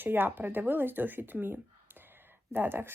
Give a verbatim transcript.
що я придивилась до Fit Me. Да, так